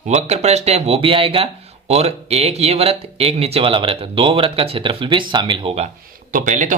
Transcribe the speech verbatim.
वक्र पृष्ठ है वो भी आएगा और एक ये वृत्त एक नीचे वाला वृत्त, दो वृत्त का क्षेत्रफल भी शामिल होगा। तो पहले तो